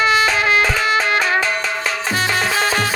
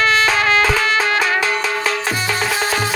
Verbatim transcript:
(no speech)